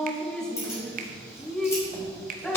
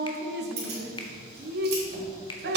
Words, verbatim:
(no speech)